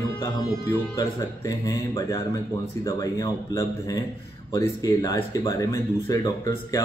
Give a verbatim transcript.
का हम उपयोग कर सकते हैं, बाजार में कौन सी दवाइयाँ उपलब्ध हैं और इसके इलाज के बारे में दूसरे डॉक्टर्स क्या